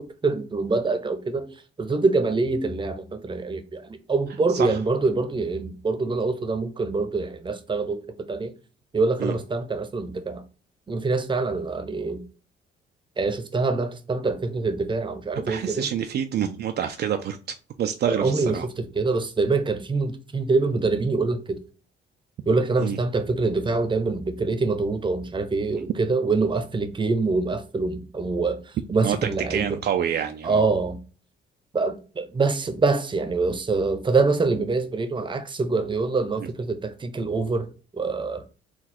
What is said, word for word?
وبدأك او كده، بس ضد جماليه اللعبه فتره يعني يعني او برضه يعني صح. برضه برضه يعني برضه اللي انا قلته ده ممكن برضه يعني ناس تاخده في حته تانيه، يقول لك انا مم. بستمتع اصلا بالدفاع. في ناس فعلا يعني يعني شفتها انها بتستمتع بفكره الدفاع ومش ما عارف ايه وكده. بحسش ان في دم- متعه في كده برضه بستغرب عمري ما الصراحه. شفت في كده، بس دايما كان في مد- في دايما مدربين يقول لك كده، يقول لك انا مم. بستمتع بفكره الدفاع ودايما بفكرتي مضغوطه ومش عارف ايه وكده، وانه مقفل الجيم ومقفل وم- و- ان هو وماسك تكتيكيا اللعيبه. قوي يعني اه. اه. ب- بس بس يعني بس فده مثلا اللي بيميز مورينيو على عكس جوارديولا، ان هو فكره التكتيك الاوفر